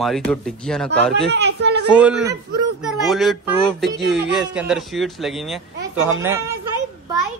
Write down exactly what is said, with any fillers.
हमारी जो डिग्गी है ना कार की फुल बुलेट प्रूफ डिग्गी हुई है, इसके अंदर शीट्स लगी हुई हैं। तो हमने